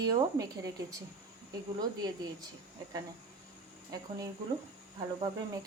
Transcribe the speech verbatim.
দিয়েও মেখে রেখেছি, এগুলো দিয়ে দিয়েছি এখানে। এখন এগুলো ভালোভাবে মেখে